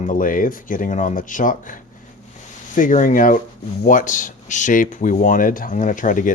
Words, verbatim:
on the lathe, getting it on the chuck, figuring out what shape we wanted. I'm going to try to get